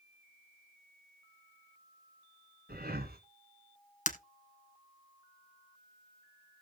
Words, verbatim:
(no speech)